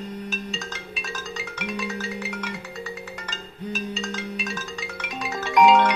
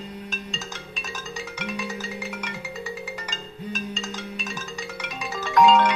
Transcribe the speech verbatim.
(no speech)